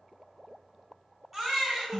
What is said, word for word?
(no speech)